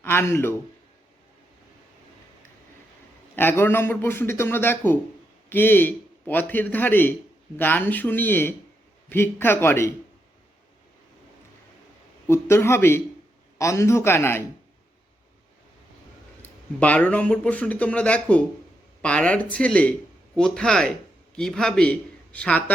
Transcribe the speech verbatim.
আনলো। এগারো নম্বর প্রশ্নটি তোমরা দেখো, কে পথের ধারে গান শুনিয়ে ভিক্ষা করে? উত্তর হবে অন্ধকানাই। বারো নম্বর প্রশ্নটি তোমরা দেখো, পাড়ার ছেলে কোথায় কিভাবে সাঁতার